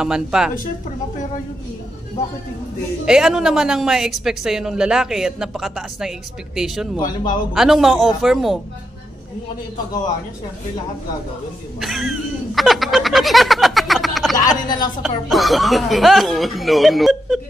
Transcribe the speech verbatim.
naman pa. Ay, syempre, mapera yun eh. Bakit hindi? Eh, ano naman ang ma-expect sa'yo ng lalaki at napakataas ng expectation mo? Anong ma-offer mo? Kung ano ipagawa niya, syempre lahat gagawin, di ba? Laanin na lang sa performance. No, no.